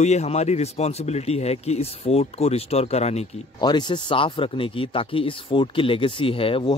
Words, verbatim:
तो ये हमारी रिस्पॉन्सिबिलिटी है कि इस फोर्ट को रिस्टोर कराने की और इसे साफ रखने की, ताकि इस फोर्ट की लेगेसी है वो